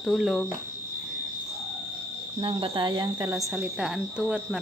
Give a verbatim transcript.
tulog ng Batayang Talasalitaan to at